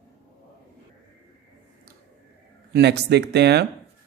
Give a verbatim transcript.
next देखते हैं